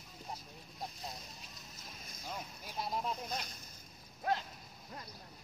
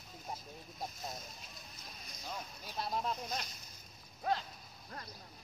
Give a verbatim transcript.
ตัดเลยตัดต่อเลยเอานี่ตามมามาไปมาเออ